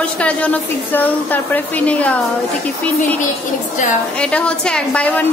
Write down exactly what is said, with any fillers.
পরিষ্কারের জন্য ফিক্সেল, তারপরে ফিনিক, এটা কি ফিনিক এক্সট্রা, এটা হচ্ছে এক বাই ওয়ান